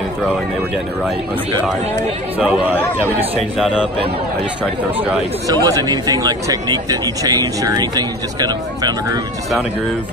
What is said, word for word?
throw, and they were getting it right most of the time. So uh, yeah, we just changed that up, and I just tried to throw strikes. So it wasn't anything like technique that you changed or anything? You just kind of found a groove? Just found a groove.